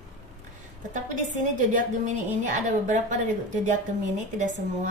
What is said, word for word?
Tetapi di sini zodiak Gemini ini ada beberapa dari zodiak Gemini, tidak semua.